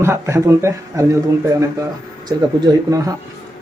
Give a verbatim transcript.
हाँ तहन पे और चलता पूजा होना हाँ